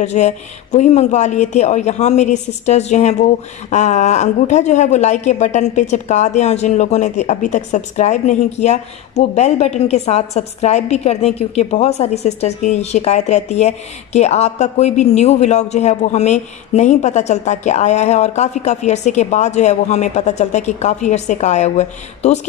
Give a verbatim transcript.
जो है वही मंगवा लिए थे। और यहाँ मेरी सिस्टर्स जो हैं वो अंगूठा जो है वो लाइक के बटन पे चिपका दें, और जिन लोगों ने अभी तक सब्सक्राइब नहीं किया वो बेल बटन के साथ सब्सक्राइब भी कर दें, क्योंकि बहुत सारी सिस्टर्स की शिकायत रहती है कि आपका कोई भी न्यू व्लॉग जो है वो हमें नहीं पता चलता कि आया है, और काफ़ी काफ़ी अरसे के बाद जो है वो हमें पता चलता है कि काफ़ी अरसे का आया हुआ है। तो उसकी